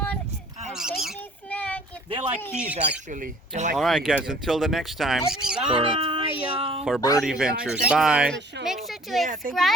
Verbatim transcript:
They're like keys, actually. Like All right, keys, guys. Yeah. Until the next time for, for Birdie Ventures. Bye. Make sure to subscribe.